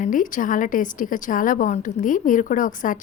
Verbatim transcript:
అండి చాలా టేస్టీగా చాలా బాగుంటుంది. మీరు కూడా ఒకసారి